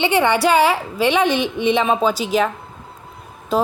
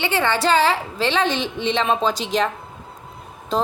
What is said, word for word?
એટલે કે રાજા વહેલા લીલામાં પહોંચી ગયા. તો